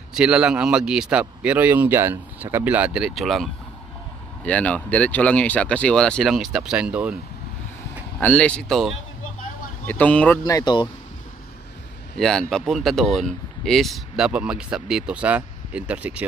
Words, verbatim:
sila lang ang mag-i-stop. Pero yung dyan sa kabila diretso lang. Yan o, diretso lang yung isa kasi wala silang stop sign doon. Unless ito, itong road na ito, yan, papunta doon is dapat mag-stop dito sa intersection.